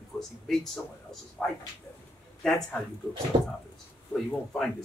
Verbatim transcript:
because he made someone else's life better. That's how you build self-confidence. Well, you won't find this.